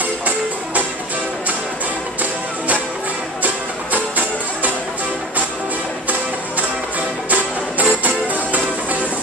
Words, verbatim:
(no speech)